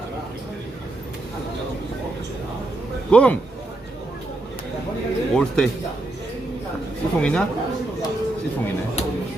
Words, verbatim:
꽁! 올스테이. 시송이냐? 시송이네.